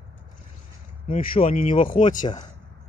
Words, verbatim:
Ну еще они не в охоте.